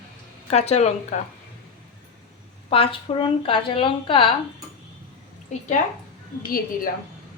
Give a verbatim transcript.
কাঁচা লঙ্কা, পাঁচ ফোড়ন, কাঁচা লঙ্কা এটা দিয়ে দিলাম।